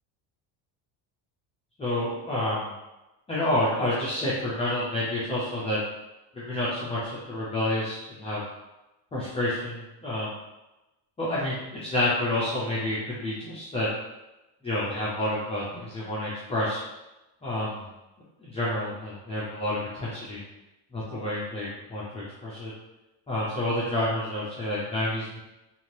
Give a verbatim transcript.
So, um, and oh, I would just say for mental, maybe it's also that maybe not so much that they're rebellious and have frustration. Um, well, I mean, it's that, but also maybe it could be just that you know they have a lot of uh, things they want to express um, in general, and they have a lot of intensity about the way they want to express it. Um, so other genres, I would say like nineties